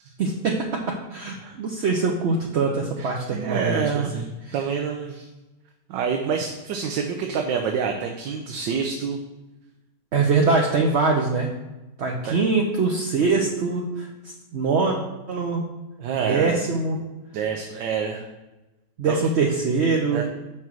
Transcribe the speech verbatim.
Não sei se eu curto tanto essa parte tecnológica É, assim. também não. Aí, mas, tipo assim, você viu que ele tá bem avaliado? Tá em quinto, sexto. É verdade, tá em vários, né? Tá em Tá... quinto, sexto, nono, É, décimo, décimo. É. Então, décimo terceiro.